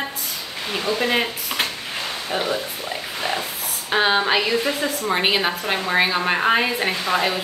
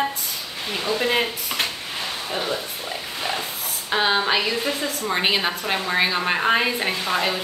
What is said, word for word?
Let me open it. It looks like this. Um, I used this this morning and that's what I'm wearing on my eyes, and I thought it was